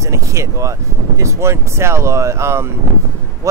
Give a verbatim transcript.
isn't a hit, or this won't sell, or um,